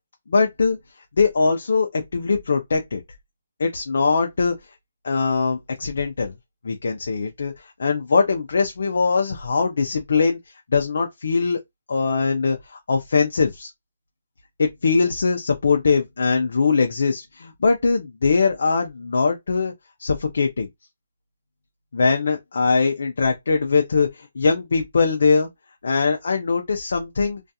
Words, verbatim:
but uh, they also actively protect it. It's not uh, um, accidental, we can say it. And what impressed me was how discipline does not feel uh, an uh, offensive. It feels uh, supportive, and rule exists, but uh, they are not uh, suffocating. When I interacted with uh, young people there, and I noticed something